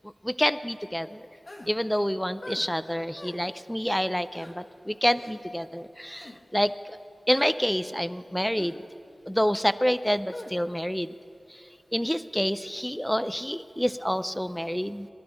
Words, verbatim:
W- We can't be together. Even though we want each other, he likes me, I like him, but we can't be together. Like in my case, I'm married, though separated but still married. In his case, he uh, he is also married.